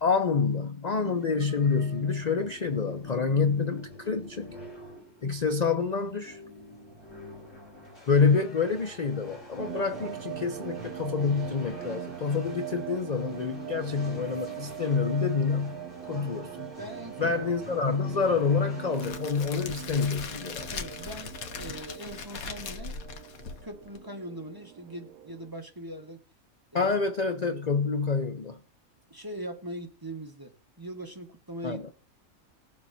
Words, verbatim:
Anında. Anında erişebiliyorsun. Bir de şöyle bir şey de var. Paran yetmedi mi tık kredi çek. Eksi hesabından düş. Böyle bir böyle bir şey de var. Ama bırakmak için kesinlikle kafada bitirmek lazım. Kafada bitirdiğin zaman böyle gerçekten oynamak istemiyorum dediğin an kurtulursun. Verdiğin zarar da zarar olarak kalacak. Onu, onu istemeyeceksin. En son sen yine Köprülü Kanyon'da mı ne işte ya da başka bir yerde. Ha evet evet evet Köprülü Kanyon'da. Şey yapmaya gittiğimizde yılbaşını kutlamaya Aynen.